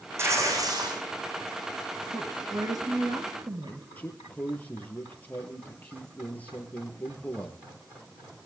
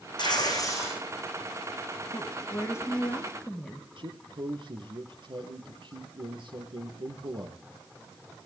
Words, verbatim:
Where does the laugh come in? Kit closed his lips tightly to keep in something impolite.